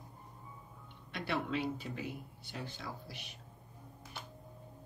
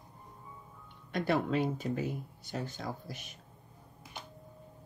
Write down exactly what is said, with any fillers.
I don't mean to be so selfish.